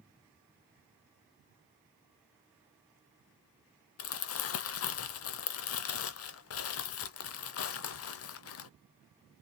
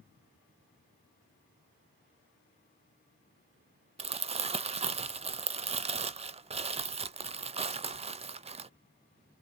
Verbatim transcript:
(no speech)